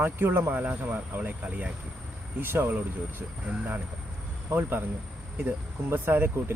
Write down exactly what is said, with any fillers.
ബാക്കിയുള്ള മാലാഖമാർ അവളെ കളിയാക്കി. ഈശോ അവളോട് ചോദിച്ചു, എന്താണിത്? അവൾ പറഞ്ഞു, ഇത് കുമ്പസാരക്കൂട്ടിൽ